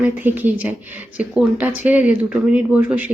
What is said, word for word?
থেকেই যায় যে কোনটা ছেড়ে যে দুটো মিনিট বসবো সেই